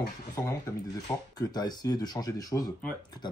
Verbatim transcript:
On sent vraiment que tu as mis des efforts, que tu as essayé de changer des choses, ouais. que tu as